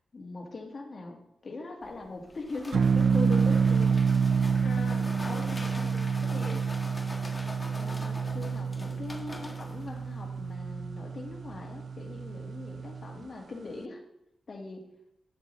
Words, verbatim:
Một trang sách nào, kiểu đó phải là mục tiêu, cái to do list. À, Thư đọc những cái tác phẩm văn học mà nổi tiếng nước ngoài á, kiểu như những những tác phẩm mà kinh điển á. Tại vì